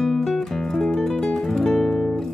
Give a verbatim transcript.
(no speech)